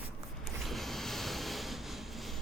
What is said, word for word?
(no speech)